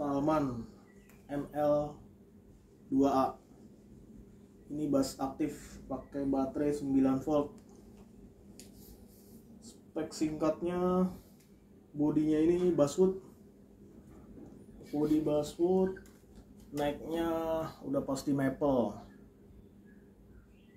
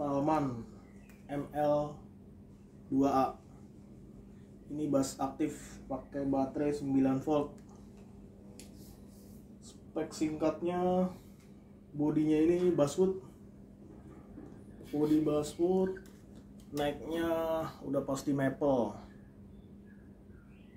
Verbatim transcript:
Salman M L dua A. Ini bass aktif pakai baterai sembilan volt. Spek singkatnya, bodinya ini basswood. Body basswood, necknya udah pasti maple.